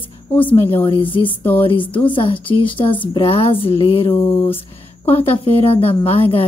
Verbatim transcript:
os melhores stories dos artistas brasileiros. Quarta-feira da Margarida.